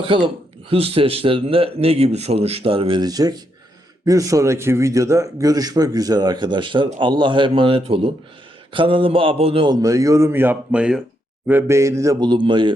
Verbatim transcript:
Bakalım hız testlerinde ne gibi sonuçlar verecek? Bir sonraki videoda görüşmek üzere arkadaşlar. Allah'a emanet olun. Kanalıma abone olmayı, yorum yapmayı ve beğenide bulunmayı